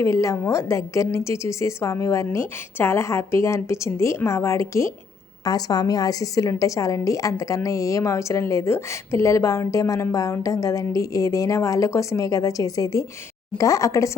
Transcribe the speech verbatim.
వెళ్ళాము. దగ్గర నుంచి చూసి స్వామివారిని చాలా హ్యాపీగా అనిపించింది. మా వాడికి ఆ స్వామి ఆశీస్సులు ఉంటే చాలండి, అంతకన్నా ఏం అవసరం లేదు. పిల్లలు బాగుంటే మనం బాగుంటాం కదండి. ఏదైనా వాళ్ళ కోసమే కదా చేసేది. ఇంకా అక్కడ